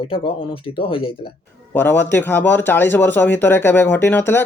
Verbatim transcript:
ବୈଠକ ଅନୁଷ୍ଠିତ ହୋଇ ଯାଇଥିଲା। ପରବର୍ତ୍ତୀ ଖବର ଚାଳିଶ ବର୍ଷ ଭିତରେ କେବେ ଘଟି ନଥିଲା